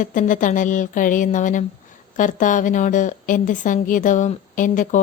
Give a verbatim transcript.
ത്തിൻ്റെ തണലിൽ കഴിയുന്നവനും കർത്താവിനോട് എൻ്റെ സംഗീതവും എൻ്റെ